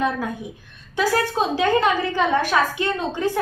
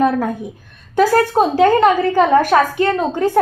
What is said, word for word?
नाही. तसेच कोणत्याही नागरिकाला शासकीय नोकरीसाठी